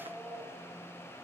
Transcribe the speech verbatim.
(no speech)